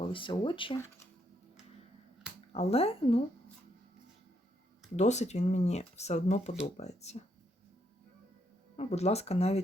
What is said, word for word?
очі. Але, ну, досить він мені все одно подобається. Ну, будь ласка, навіть